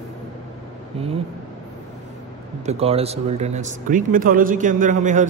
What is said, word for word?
The goddess of wilderness. Greek mythology के अंदर हमें हर